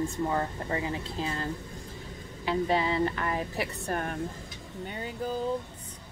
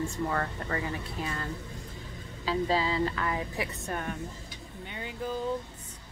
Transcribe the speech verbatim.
more that we're gonna can. And then I picked some marigolds